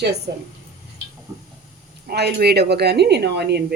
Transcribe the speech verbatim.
చేస్తాను. ఆయిల్ వేడవ్వగానే నేను ఆనియన్